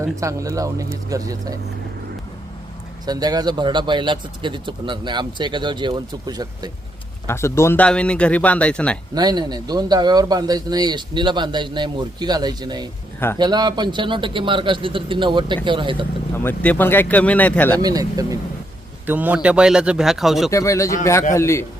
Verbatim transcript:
चांगलं लावणे हेच गरजेचं आहे. संध्याकाळचा भरडा बैलाच कधी चुकणार नाही. आमचं एखाद्या जेवण चुकू शकतंय. असं दोन दाव्यांनी घरी बांधायचं नाही. नाही नाही नाही दोन दाव्यावर बांधायचं नाही. एसनीला बांधायचं नाही. मोरकी घालायची नाही. त्याला पंच्याण्णव टक्के मार्क असली तर ती नव्वद टक्क्यावर आहेत. मग ते पण काही कमी नाही. त्याला कमी नाही कमी नाही. तो मोठ्या बैलाचं भ्या खाऊ शकतो. मोठ्या बैलाची भ्या खाल्ली